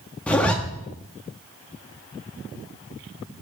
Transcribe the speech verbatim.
(no speech)